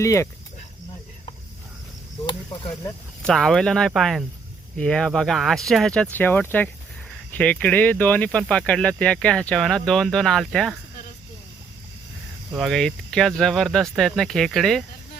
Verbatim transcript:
एक दोन्ही पकडले चावायला नाही पायन. हे बघा अशा ह्याच्यात शेवटच्या खेकडे दोन्ही पण पकडल्या. त्या काय ह्याच्यावर ना दोन दोन आलत्या बघा. इतक्या जबरदस्त आहेत ना खेकडे.